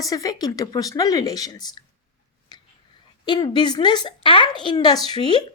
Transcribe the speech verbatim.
specific interpersonal relations. In business and industry,